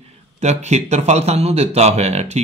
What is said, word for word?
ਤਾਂ ਖੇਤਰਫਲ ਸਾਨੂੰ ਦਿੱਤਾ ਹੋਇਆ ਹੈ, ਠੀਕ